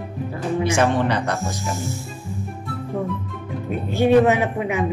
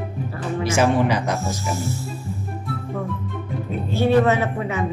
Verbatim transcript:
Ako muna. Isa muna, tapos kami. Oh. Hiniwala po namin.